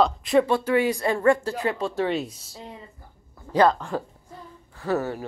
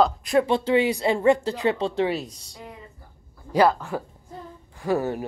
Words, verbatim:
Uh, triple threes and rip the triple threes. And let's go. Yeah. No.